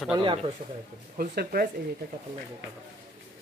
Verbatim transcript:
Only আঠারোশো টাকা করে হোলসেল প্রাইস। এই এটা কাতার লাগবে কাপড়।